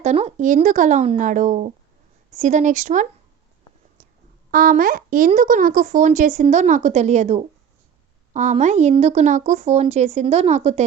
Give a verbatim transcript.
తను ఎందుకు అలా ఉన్నాడో. See the next one. ఆమె ఎందుకు నాకు ఫోన్ చేసిందో నాకు తెలియదు. ఆమె ఎందుకు నాకు ఫోన్ చేసిందో నాకు తెలియదు.